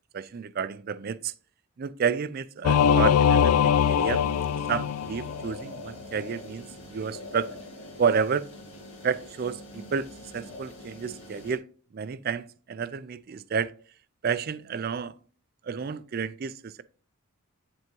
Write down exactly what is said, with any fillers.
discussion regarding the myths. You know, career myths are, are another big area. Some believe choosing one career means you are stuck forever. Fact shows people successful changes career many times. Another myth is that passion alone alone guarantees success.